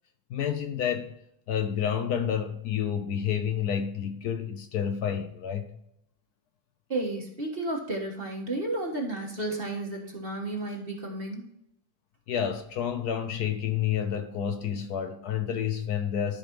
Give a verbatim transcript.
Imagine that uh, ground under you behaving like liquid. It's terrifying, right? Yeah, strong ground shaking near the coast is one. Another is when there's